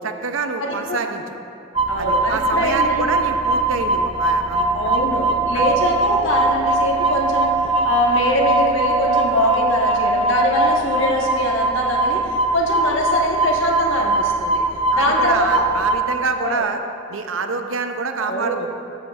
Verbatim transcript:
చక్కగా నువ్వు కొనసాగించావు. అది ఆ సమయానికి కూడా నీకు పూర్తయింది. అవును, లేచాక ఒక అరగంట సేపు కొంచెం మేడ మీదకి వెళ్ళి కొంచెం వాకింగ్ అలా చేయడం, దానివల్ల సూర్యరశ్మి అదంతా తగిలి కొంచెం మనసు అనేది ప్రశాంతంగా అనిపిస్తుంది. దాని ఆ విధంగా కూడా నీ ఆరోగ్యాన్ని కూడా కాపాడుకో.